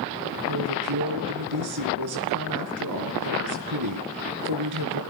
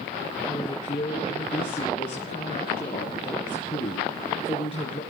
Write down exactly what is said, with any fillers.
I was a P O in the D C. It was a coming after all. It was a hoodie. Told me to